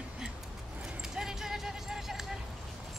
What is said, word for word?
这里这里这里这里这里这里。